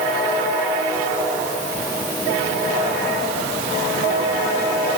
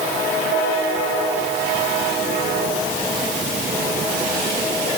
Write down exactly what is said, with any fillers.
(no speech)